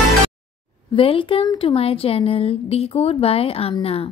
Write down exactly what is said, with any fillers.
Welcome to my channel Decode by Amna.